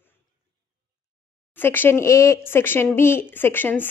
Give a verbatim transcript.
Section A, Section B, Section